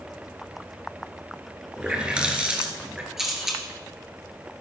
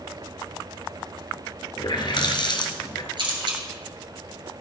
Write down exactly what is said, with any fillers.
(no speech)